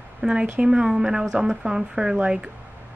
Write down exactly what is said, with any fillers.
And then I came home and I was on the phone for like